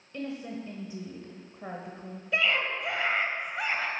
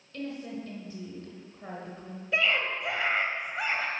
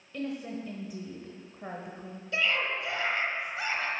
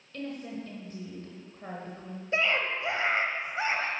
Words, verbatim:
Innocent indeed, cried the queen.